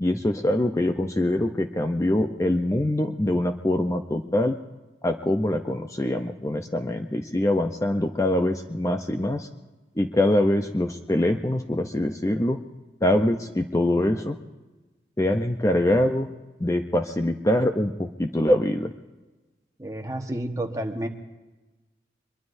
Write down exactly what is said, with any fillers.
Y eso es algo que yo considero que cambió el mundo de una forma total a cómo la conocíamos, honestamente, y sigue avanzando cada vez más y más, y cada vez los teléfonos, por así decirlo, tablets y todo eso, se han encargado de facilitar un poquito la vida. Es así, totalmente.